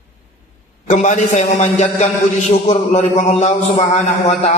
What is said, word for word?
Kembali saya memanjatkan puji syukur dari Allah Subhanahu wa ta'ala